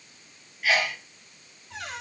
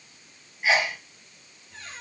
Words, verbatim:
(no speech)